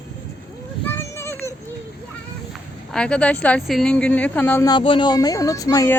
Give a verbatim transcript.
Arkadaşlar Selin'in Günlüğü kanalına abone olmayı unutmayın.